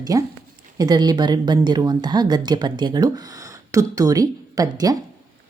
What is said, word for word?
ಪದ್ಯ. ಇದರಲ್ಲಿ ಬರ ಬಂದಿರುವಂತಹ ಗದ್ಯ ಪದ್ಯಗಳು ತುತ್ತೂರಿ ಪದ್ಯ,